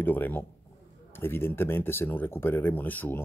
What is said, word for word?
dovremo, evidentemente, se non recupereremo nessuno,